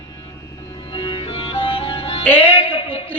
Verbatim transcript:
एक पुत्री